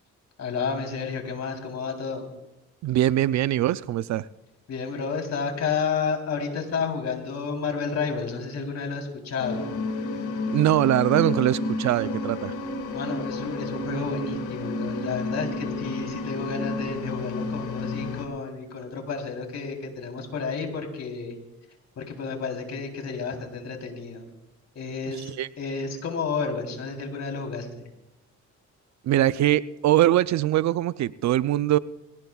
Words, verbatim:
Háblame, Sergio, ¿qué más? ¿Cómo va todo? Bien, bien, bien. ¿Y vos? ¿Cómo estás? Bien, bro, estaba acá, ahorita estaba jugando Marvel Rivals, no sé si alguna vez lo has escuchado. No, la verdad nunca lo he escuchado. ¿De qué trata? Mano, es un, es un juego buenísimo, weón. La verdad es que sí, sí tengo ganas de, de jugarlo con vos y con, y con otro parcero que, que tenemos por ahí porque, porque pues me parece que, que sería bastante entretenido. Es, Sí. es como Overwatch, no sé si alguna vez lo jugaste. Mira que Overwatch es un juego como que todo el mundo